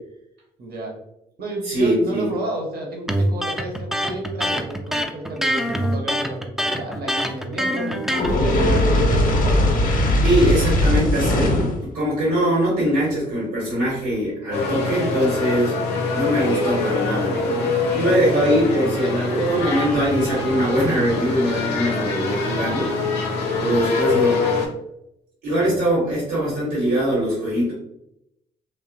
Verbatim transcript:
Ya. No, yo yo Sí, no lo he sí. probado, o sea, ten tengo la experiencia muy extraña con con esto de estar viviendo en fotografía, porque la la imagen es bien buena. Sí, exactamente así. Como que no, no te enganchas con el personaje al toque, entonces no me gustó para nada. Lo he dejado ahí por si en algún momento alguien saca una buena review y me dan ganas de, de jugarlo. Pero después no. Igual está, está bastante ligado a los jueguitos